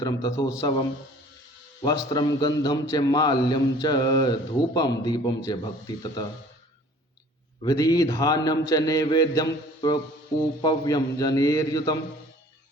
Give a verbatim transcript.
वस्त्रं तथोत्सवं वस्त्रं गंधं च माल्यं च धूपं दीपं च भक्ति ततः विधिधान्यं च नैवेद्यं पूपव्यं जनेर्युतं